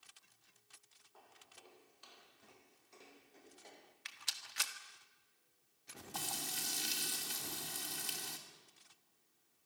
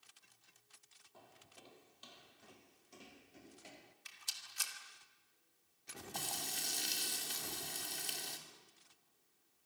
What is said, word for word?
(no speech)